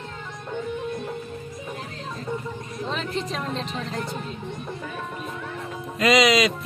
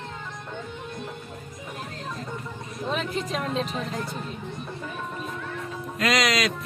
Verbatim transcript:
ओरा खींचे में लेट हो जाए छुरी ए